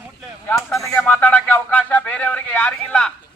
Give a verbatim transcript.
ಶಾಸನಿಗೆ ಮಾತಾಡಕ್ಕೆ ಅವಕಾಶ ಬೇರೆಯವರಿಗೆ ಯಾರಿಗಿಲ್ಲ.